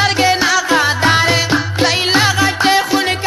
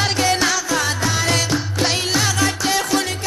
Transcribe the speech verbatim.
(no speech)